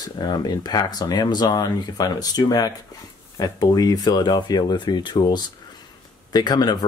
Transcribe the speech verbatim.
um, in packs on Amazon. You can find them at StewMac, I believe Philadelphia, Lithia Tools. They come in a variety